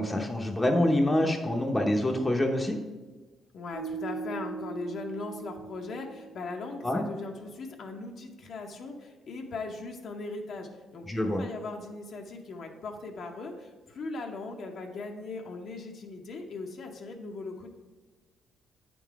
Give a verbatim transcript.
Ça change vraiment l'image qu'en ont, bah, les autres jeunes aussi? Ouais, tout à fait, hein. Quand les jeunes lancent leur projet, bah, la langue, ça Ouais, devient tout de suite un outil de création et pas juste un héritage. Donc, je plus il va y vois. avoir d'initiatives qui vont être portées par eux, plus la langue, elle va gagner en légitimité et aussi attirer de nouveaux locaux.